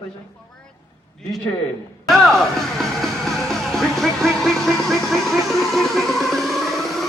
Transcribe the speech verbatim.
D J. Now! Quick, quick, quick, quick, quick, quick, quick, quick, quick, quick, quick.